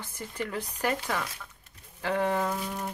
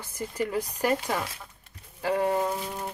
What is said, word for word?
C'était le sept. Euh,